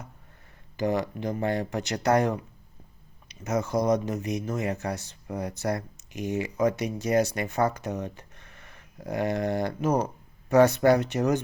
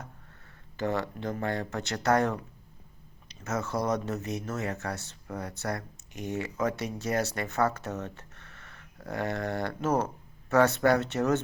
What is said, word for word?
то, думаю, почитаю про холодну війну, якраз про це. І от інтересний факт, от, е, ну, про смерть Рузвельта